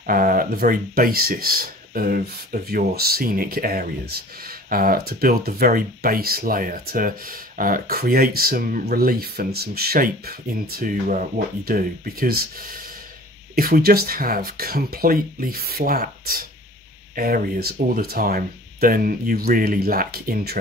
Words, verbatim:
uh, the very basis of, of your scenic areas, uh, to build the very base layer, to uh, create some relief and some shape into uh, what you do. Because if we just have completely flat areas all the time, then you really lack interest.